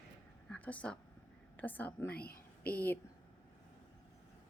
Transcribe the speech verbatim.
ทดสอบทดสอบใหม่ปิด